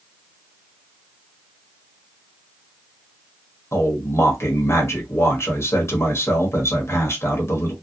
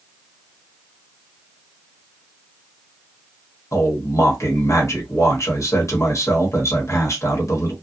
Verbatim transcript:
"Oh, mocking magic watch," I said to myself as I passed out of the little